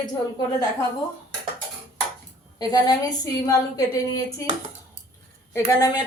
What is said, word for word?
ঝোল করে দেখাবো। এখানে আমি সিম আলু কেটে নিয়েছি, এখানে আমি